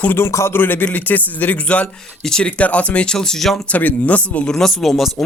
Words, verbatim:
kurduğum kadroyla birlikte sizlere güzel içerikler atmaya çalışacağım. Tabii nasıl olur nasıl olmaz